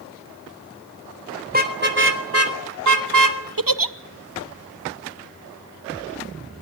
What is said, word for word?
(no speech)